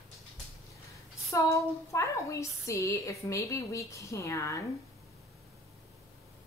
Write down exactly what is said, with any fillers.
So why don't we see if maybe we can